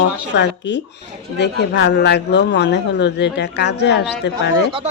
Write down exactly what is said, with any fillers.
Box আর কি, দেখে ভালো লাগলো, মনে হলো যে এটা কাজে আসতে পারে।